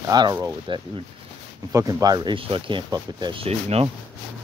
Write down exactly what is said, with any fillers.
I don't roll with that, dude. I'm fucking biracial. I can't fuck with that shit, you know?